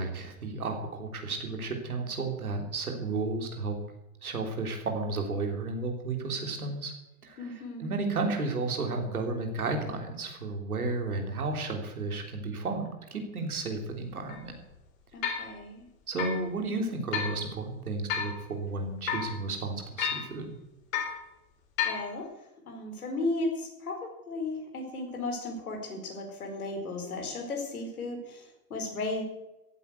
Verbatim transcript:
like the Aquaculture Stewardship Council that set rules to help shellfish farms avoid hurting local ecosystems. And many countries also have government guidelines for where and how shellfish can be farmed to keep things safe for the environment. Okay. So, what do you think are the most important things to look for when choosing responsible seafood? Well, um, for me, it's probably, I think, the most important to look for labels that show the seafood was raised